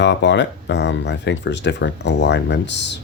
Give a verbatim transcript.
Hop on it. Um, I think there's different alignments